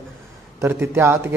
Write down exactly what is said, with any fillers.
तर तिथे आत